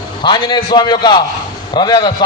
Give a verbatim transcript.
ఆంజనేయ స్వామి యొక్క రథయాత్ర